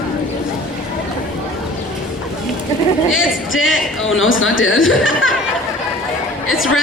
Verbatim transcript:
It's dead. Oh no, it's not dead. It's red.